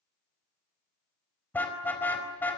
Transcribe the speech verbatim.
(no speech)